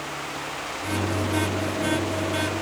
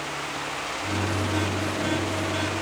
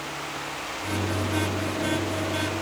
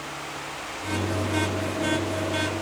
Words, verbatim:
(no speech)